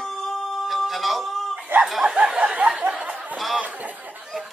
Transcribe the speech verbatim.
Hello? Hello? Oh.